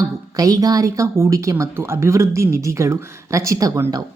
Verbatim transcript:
ಹಾಗೂ ಕೈಗಾರಿಕಾ ಹೂಡಿಕೆ ಮತ್ತು ಅಭಿವೃದ್ಧಿ ನಿಧಿಗಳು ರಚಿತಗೊಂಡವು.